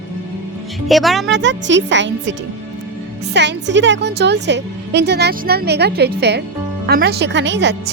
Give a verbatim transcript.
এবার আমরা যাচ্ছি সায়েন্স সিটি। সায়েন্স সিটিতে এখন চলছে ইন্টারন্যাশনাল মেগা ট্রেড ফেয়ার, আমরা সেখানেই যাচ্ছি।